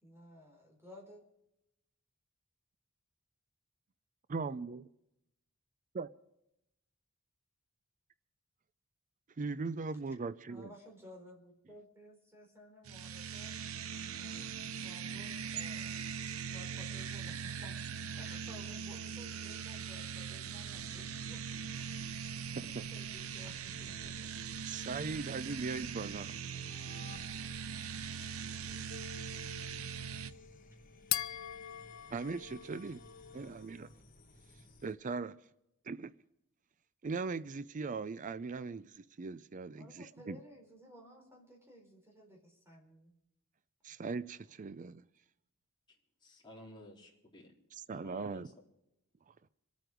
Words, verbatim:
Na Glada Crumble. Cioè, پیروز هم مذاکره همشون جالب بود تو چه سن معارفه رامبو گادفادر بود اتفاقا خودشو دیگه بودم گادفادر نمونده خیلی جالب بود سعید علی بیایید بالا امیر چطوری؟ این امیر هم بهتر رفت این هم اگزیتی ها این امیر هم اگزیتی زیاد آره خب پلیر اگزیتی اگزیتی واقعا اصلا دک اگزیتی خیلی دک سمی سعید چطوری داده؟ سلام داداش، خوبی؟ سلام.